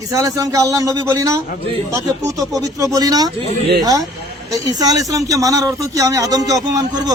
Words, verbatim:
ঈসা আলাইহিস সালামকে আল্লাহর নবী বলি না, তাকে পুত পবিত্র বলি না? হ্যাঁ, ঈসা আলাইহিস সালামকে মানার অর্থ কি আমি আদমকে অপমান করব?